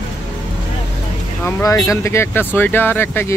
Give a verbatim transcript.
আমরা এখান থেকে একটা সোয়েটার একটা